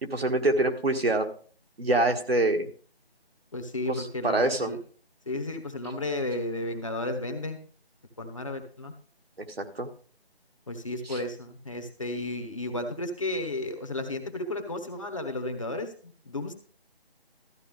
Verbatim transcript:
y posiblemente ya tienen publicidad ya este... Pues sí, pues, porque para eso. Sí, sí, pues el nombre de, de Vengadores vende, por Marvel, ¿no? Exacto. Pues sí, es por eso. Este, y, y igual, ¿tú crees que, o sea, la siguiente película, ¿cómo se llama? La de los Vengadores, Dooms,